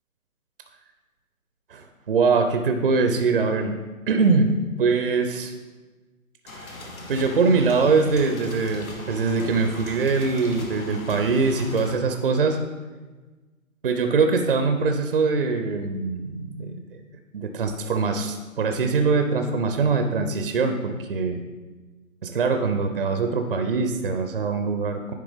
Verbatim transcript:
Wow, ¿qué te puedo decir? A ver, pues, pues yo por mi lado, desde, desde, pues desde que me fui del, de- del país y todas esas cosas, pues yo creo que estaba en un proceso de, de, de transformación, por así decirlo, de transformación o de transición, porque es claro, cuando te vas a otro país, te vas a un lugar